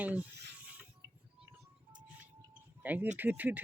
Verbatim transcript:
ใจคือทืด